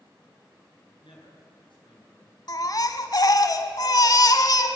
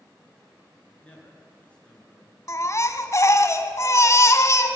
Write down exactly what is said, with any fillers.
Never.